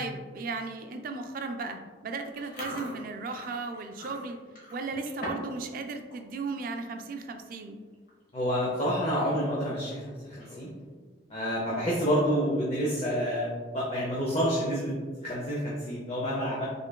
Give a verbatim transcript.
طيب يعني أنت مؤخرًا بقى بدأت كده توازن بين الراحة والشغل والّا لسه برضه مش قادر تدّيهم يعني خمسين، خمسين؟ هو بصراحة أنا عمري ما أقدر أمشّيها خمسين، خمسين آآ، فباحس برضه إن لسه ب يعني ما توصلش لنسبة خمسين، خمسين اللي هو مهما عملت